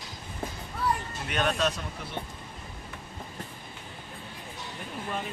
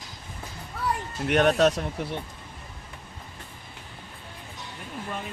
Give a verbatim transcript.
Hindi halata sa magtusok.